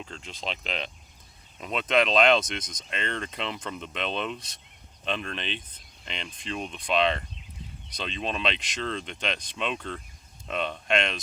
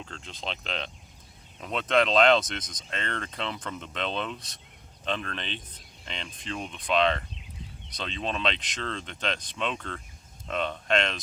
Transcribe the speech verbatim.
just like that. And what that allows is, is air to come from the bellows underneath and fuel the fire. So you want to make sure that that smoker uh, has